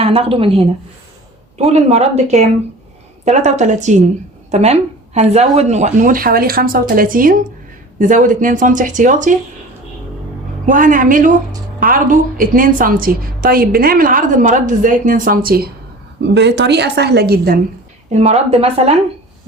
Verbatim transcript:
هناخده من هنا. طول المرد كام؟ تلاتة وتلاتين. تمام، هنزود نقول حوالي خمسة وتلاتين، نزود اتنين سنتي احتياطي وهنعمله عرضه اتنين سنتي. طيب بنعمل عرض المرد ازاي اتنين سنتي؟ بطريقه سهله جدا. المرد مثلا